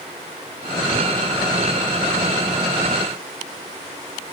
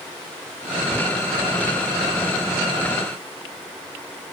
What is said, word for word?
(no speech)